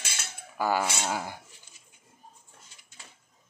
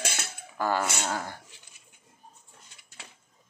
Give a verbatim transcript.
Ah.